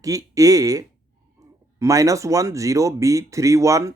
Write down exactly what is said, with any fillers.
कि ए minus one zero B three one